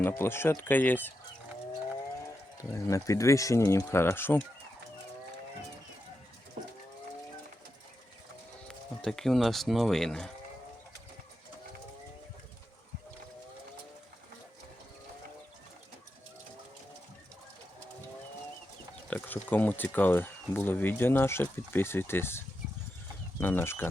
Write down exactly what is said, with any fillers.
Площадка є. На підвищенні їм хорошо. Ось такі у нас новини. Так що кому цікаве було відео наше, підписуйтесь на наш канал.